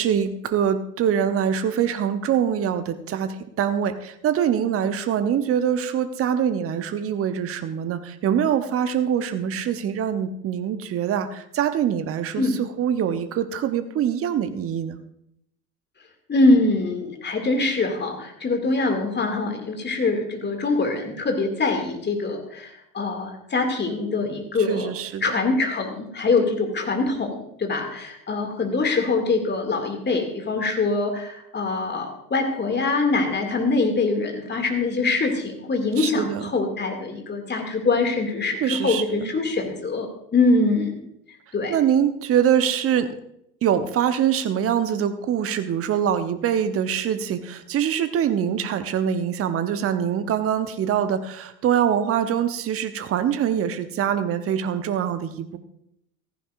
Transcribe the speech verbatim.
是一个对人来说非常重要的家庭单位。那对您来说啊，您觉得说家对你来说意味着什么呢？有没有发生过什么事情让您觉得啊，家对你来说似嗯。乎有一个特别不一样的意义呢？嗯，还真是哈。这个东亚文化哈，尤其是这个中国人特别在意这个，呃，家庭的一确实个是的。传承，还有这种传统，对吧？呃，很多时候这个老一辈，比方说，呃，外婆呀、奶奶他们那一辈人发生的一些事情，会影响是的。后代的一个价值观，甚至是确之后的实是的。人生选择。嗯，对。那您觉得是有发生什么样子的故事，比如说老一辈的事情，其实是对您产生了影响吗？就像您刚刚提到的，东亚文化中其实传承也是家里面非常重要的一步。